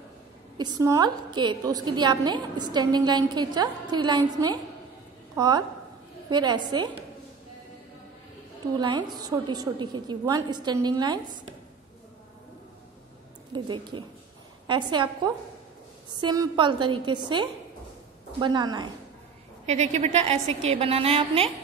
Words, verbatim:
Small के, तो उसके लिए आपने स्टैंडिंग लाइन खींचा थ्री लाइंस में और फिर ऐसे टू लाइंस छोटी छोटी खींची, वन स्टैंडिंग लाइंस। ये देखिए ऐसे आपको सिंपल तरीके से बनाना है। ये देखिए बेटा ऐसे के बनाना है आपने।